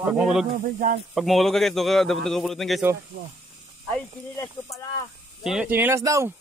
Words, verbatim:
Pag mahulog, pag mahulog ka guys, doon ka dapat nagpulutin guys oh. Ay, sinilas ko pala. Sin sinilas daw.